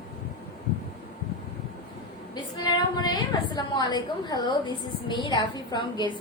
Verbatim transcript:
Bismillahirrahmanirrahim. Assalamu alaikum. Hello, this is me, Rafi from Gates